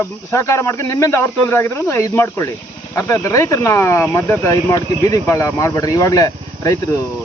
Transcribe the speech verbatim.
ಸಹಕಾರ ಮಾಡ್ಕೊಂಡು ನಿಮ್ಮಿಂದ ಅವ್ರು ತೊಂದರೆ ಆಗಿದ್ರು ಇದು ಮಾಡ್ಕೊಳ್ಳಿ. ಅರ್ಥ ಆಯ್ತು. ರೈತರನ್ನ ಮಧ್ಯ ಇದು ಮಾಡ್ತೀವಿ ಬೀದಿಗೆ ಭಾಳ ಮಾಡಬೇಡ್ರಿ. ಇವಾಗಲೇ ರೈತರು